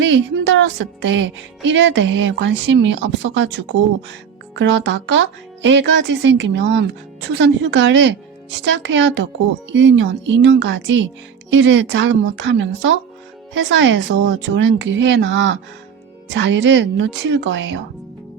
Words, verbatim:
힘들었을 때 일에 대해 관심이 없어가지고 그러다가 애까지 생기면 출산 휴가를 시작해야 되고 일 년, 이 년까지 일을 잘 못하면서 회사에서 좋은 기회나 자리를 놓칠 거예요.